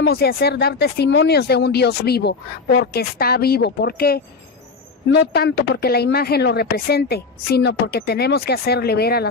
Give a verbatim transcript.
de hacer, dar testimonios de un Dios vivo, porque está vivo. ¿Por qué? No tanto porque la imagen lo represente, sino porque tenemos que hacerle ver a las